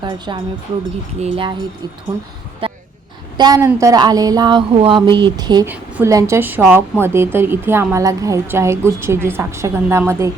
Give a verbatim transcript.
प्रकारचे आम्ही फ्रूट घेतलेले आहेत इथून। त्यानंतर आलेला हो आम्ही इथे फुलांच्या शॉपमध्ये। तर इथे आम्हाला घ्यायचे आहे गुच्छे जे साक्षगंधामध्ये